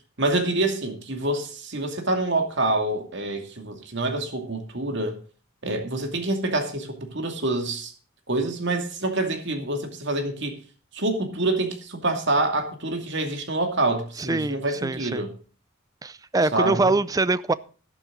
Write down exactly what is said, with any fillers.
Mas eu diria assim, que você, se você está num local é, que, vo- que não é da sua cultura, é, você tem que respeitar sim sua cultura, suas coisas, mas isso não quer dizer que você precisa fazer com que sua cultura tem que surpassar a cultura que já existe no local. Tipo assim, isso não Sim, faz sim, sim. sentido, É, quando eu falo sabe? de se adequar